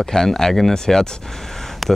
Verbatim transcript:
Kein eigenes Herz.